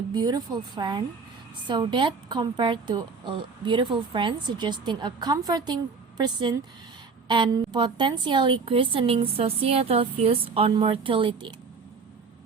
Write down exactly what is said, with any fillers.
beautiful friend. So that compared to a beautiful friend, suggesting a comforting person and potentially questioning societal views on mortality.